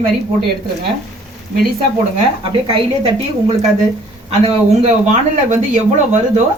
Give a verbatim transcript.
மாதிரி போட்டு எடுத்துருங்க. மெலிசா போடுங்க. அப்படியே கையிலே தட்டி உங்களுக்கு அது அந்த உங்க வானல்ல வந்து எவ்வளவு வருதோ